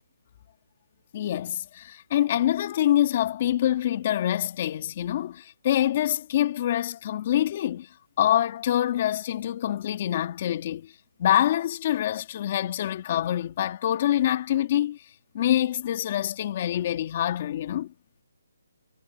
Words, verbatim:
Yes. And another thing is how people treat the rest days, you know. They either skip rest completely or turn rest into complete inactivity. Balanced rest helps a recovery, but total inactivity makes this resting very, very harder, you know.